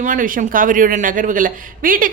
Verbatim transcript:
விஷயம் காவிரியோட நகர்வுகளை வீட்டுக்கு